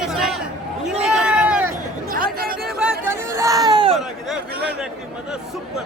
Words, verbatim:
super